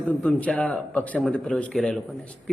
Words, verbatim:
तुमच्या पक्षामध्ये प्रवेश केलाय लोकांनी.